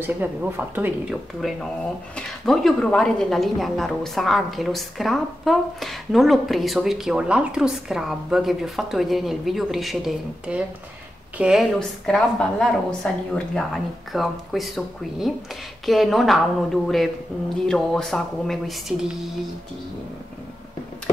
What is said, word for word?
se vi avevo fatto vedere oppure no. Voglio provare della linea alla rosa anche lo scrub, non l'ho preso perché ho l'altro scrub che vi ho fatto vedere nel video precedente, che è lo scrub alla rosa di Organic, questo qui, che non ha un odore di rosa come questi di, di